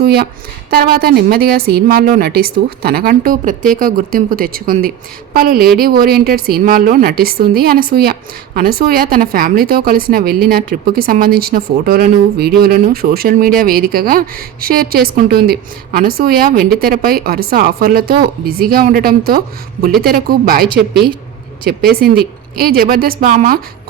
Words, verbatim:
తర్వాత నెమ్మదిగా సినిమాల్లో నటిస్తూ తనకంటూ ప్రత్యేక గుర్తింపు తెచ్చుకుంది. పలు లేడీ ఓరియంటెడ్ సినిమాల్లో నటిస్తుంది అనసూయ. అనసూయ తన ఫ్యామిలీతో కలిసిన వెళ్ళిన ట్రిప్పుకి సంబంధించిన ఫోటోలను వీడియోలను సోషల్ మీడియా వేదికగా షేర్ చేసుకుంటుంది. అనసూయ వెండితెరపై వరుస ఆఫర్లతో బిజీగా ఉండటంతో బుల్లితెరకు బాయ్ చెప్పి చెప్పేసింది. ఈ జబర్దస్త్ భామ